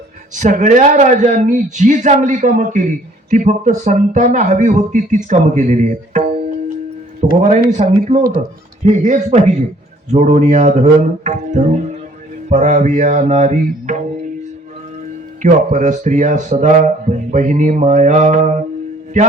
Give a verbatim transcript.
सगळ्या राजांनी जी चांगली कामं केली ती फक्त संतांना हवी होती तीच कामं केलेली आहेत. तुकोबारायांनी सांगितलं होतं हे हेच पाहिजे. जोडोनिया धन पराविया नारी किंवा परस्त्रिया सदा बहिणी माया